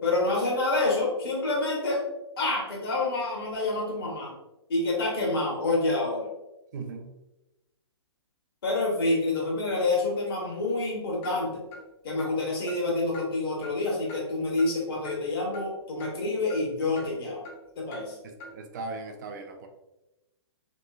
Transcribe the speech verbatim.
Pero no hace nada de eso. Simplemente, ah, que te vamos a mandar a llamar a tu mamá. Y que está quemado. Oye, ahora. Uh-huh. Pero en fin, Christopher, en realidad es un tema muy importante que me gustaría seguir debatiendo contigo otro día. Así que tú me dices cuando yo te llamo, tú me escribes y yo te llamo. ¿Qué te parece? Está bien, está bien, Apolo.